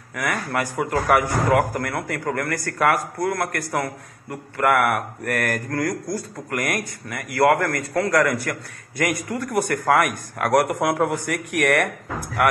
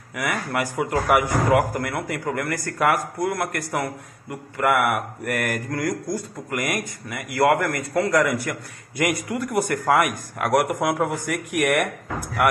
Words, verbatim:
né? Mas se for trocar, a gente troca também, não tem problema. Nesse caso, por uma questão para é, diminuir o custo para o cliente, né? E obviamente com garantia. Gente, tudo que você faz, agora eu estou falando para você que é a